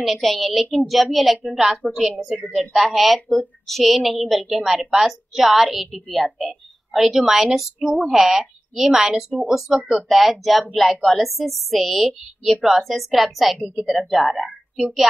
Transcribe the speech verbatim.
करने चाहिए, लेकिन जब ये इलेक्ट्रॉन ट्रांसपोर्ट चेन में से गुजरता है तो छह नहीं बल्कि हमारे पास चार एटीपी आते हैं। और ये जो माइनस टू है, ये माइनस टू उस वक्त होता है जब ग्लाइकोलाइसिस से ये प्रोसेस क्रेब्स साइकिल की तरफ जा रहा है, क्योंकि